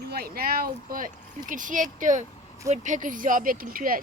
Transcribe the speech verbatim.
right now, but you can see like the woodpecker's zombie into that